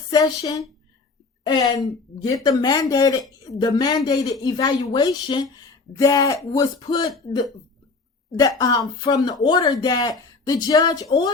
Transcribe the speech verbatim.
session and get the mandated the mandated evaluation that was put the, the um from the order that the judge ordered.